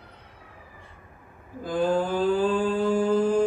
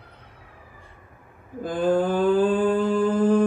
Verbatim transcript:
Oh.